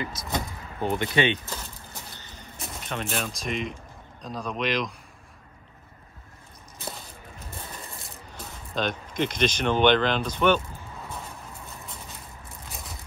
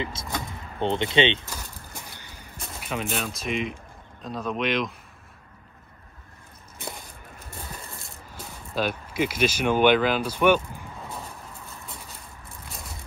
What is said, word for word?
or the key. Coming down to another wheel. So good condition all the way around as well.